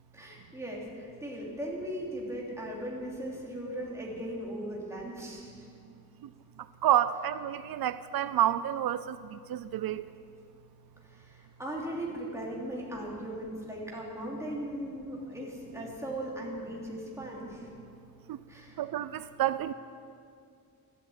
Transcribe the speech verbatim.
Yes, deal. Then we debate urban versus rural again over lunch. Of course, and maybe next time mountain versus beaches debate. Already preparing my arguments like a mountain is a soul and beach is fun. But we'll be stuck in